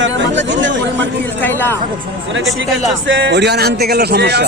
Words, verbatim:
Audio আনতে গেল সমস্যা।